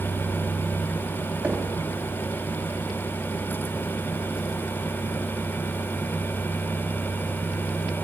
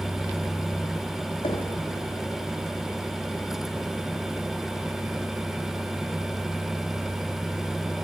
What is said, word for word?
(no speech)